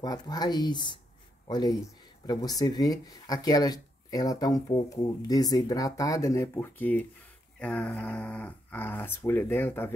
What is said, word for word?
quatro raízes. Olha aí, para você ver. Aqui ela, ela tá um pouco desidratada, né? Porque a, as folhas dela, tá vendo?